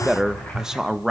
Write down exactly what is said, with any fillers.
better, I saw a